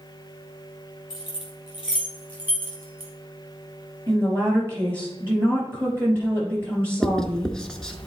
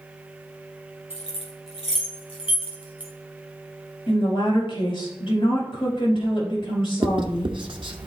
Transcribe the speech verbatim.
In the latter case, do not cook until it becomes soggy.